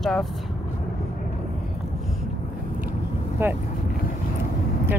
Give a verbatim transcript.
stuff. But